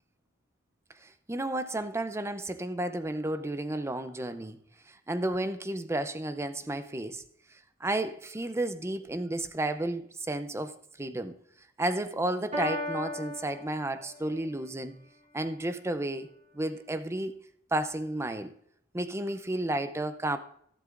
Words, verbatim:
You know what? Sometimes when I'm sitting by the window during a long journey and the wind keeps brushing against my face, I feel this deep, indescribable sense of freedom, as if all the tight knots inside my heart slowly loosen and drift away with every passing mile, making me feel lighter, calm.